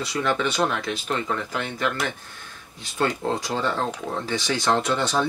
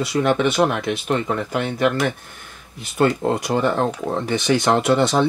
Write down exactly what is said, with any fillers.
Yo soy una persona que estoy conectada a internet y estoy ocho horas, de seis a ocho horas al día.